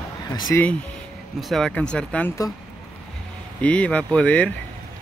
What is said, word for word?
Así no se va a cansar tanto y va a poder